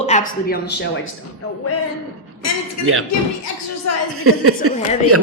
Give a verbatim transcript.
absolutely be on the show. I just don't know when. And it's going to yeah. give me exercise because it's so heavy. Yeah.